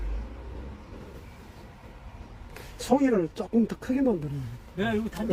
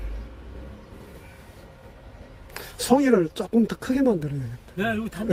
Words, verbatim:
송이를 조금 더 크게 만들어야겠다. 네, 여기 단